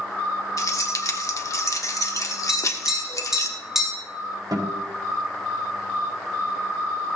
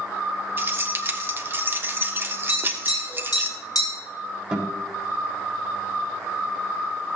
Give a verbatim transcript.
(no speech)